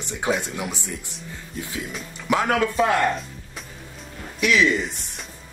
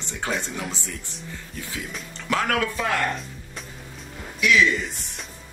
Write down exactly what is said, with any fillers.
It's a classic number six. You feel me? My number five is